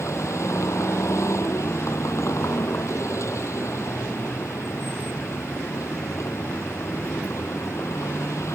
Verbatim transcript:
(no speech)